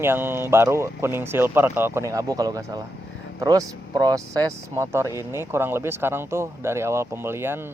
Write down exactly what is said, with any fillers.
yang baru kuning silver, kalau kuning abu kalau nggak salah. Terus proses motor ini kurang lebih sekarang tuh dari awal pembelian